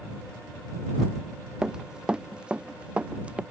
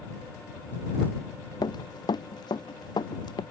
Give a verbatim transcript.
(no speech)